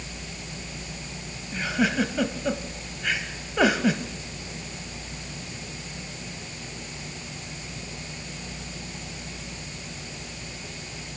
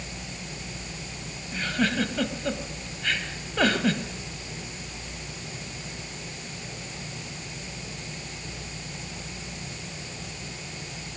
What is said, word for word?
(no speech)